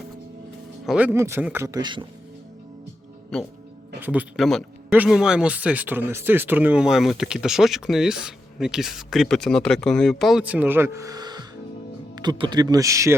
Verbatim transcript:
Але, думаю, це не критично. Ну, особисто для мене. Що ж ми маємо з цієї сторони? З цієї сторони ми маємо такий дашочок навіс, який кріпиться на трековій палиці. На жаль, тут потрібно ще